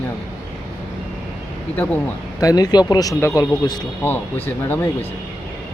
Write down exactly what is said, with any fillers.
ইটা কম তাই নাকি অপারেশনটা করবো কইছিল হ্যাঁ কইছে ম্যাডামেই কইছে